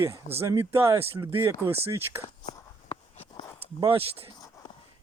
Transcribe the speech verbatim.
Замітає сліди, як лисичка. Бачите?